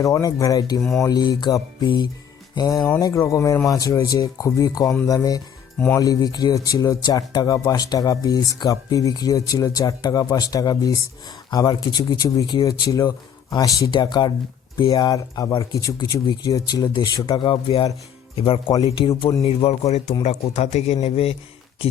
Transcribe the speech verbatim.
অনেক ভ্যারাইটি মলি, গাপ্পি, অনেক রকমের মাছ রয়েছে। খুবই কম দামে মলি বিক্রি হচ্ছিল চার টাকা পাঁচ টাকা পিস, গাপ্পি বিক্রি হচ্ছিল চার টাকা পাঁচ টাকা পিস, আবার কিছু কিছু বিক্রি হচ্ছিল আশি টাকা পেয়ার, আবার কিছু কিছু বিক্রি হচ্ছিল দেড়শো টাকাও পেয়ার। এবার কোয়ালিটির উপর নির্ভর করে তোমরা কোথা থেকে নেবে